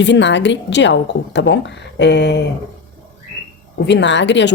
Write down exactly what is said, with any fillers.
vinagre de álcool, tá bom? É... O vinagre ajuda